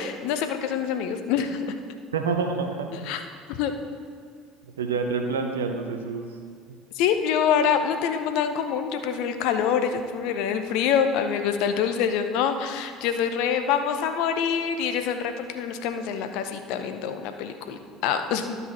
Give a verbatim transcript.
No sé por qué son mis amigos. Ella replanteándose sus... Sí, yo ahora no tenemos nada en común. Yo prefiero el calor, ellos prefieren el frío. A mí me gusta el dulce, ellos no. Yo soy re, vamos a morir. Y ellos son re porque no nos quedamos en la casita viendo una película. Ah.